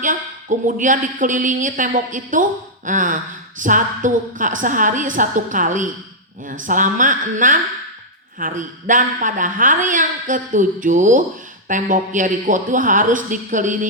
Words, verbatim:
kemudian dikelilingi tembok itu nah, satu sehari satu kali ya, selama enam hari. Dan pada hari yang ketujuh tembok Yeriko itu harus dikelilingi